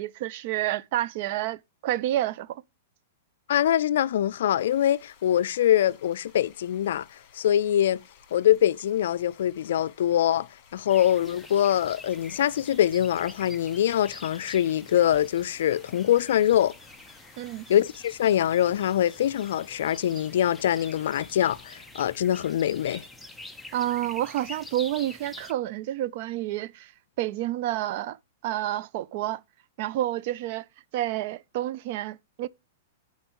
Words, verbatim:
一次是大学快毕业的时候。啊，那真的很好，因为我是我是北京的，所以我对北京了解会比较多。然后，如果呃你下次去北京玩的话，你一定要尝试一个就是铜锅涮肉，嗯，尤其是涮羊肉，它会非常好吃，而且你一定要蘸那个麻酱，呃，真的很美味。啊，我好像读过一篇课文，就是关于北京的呃火锅，然后就是在冬天那